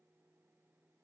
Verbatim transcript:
(no speech)